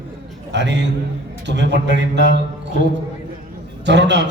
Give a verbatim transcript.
आणि तुम्ही मंडळींना खूप तरुण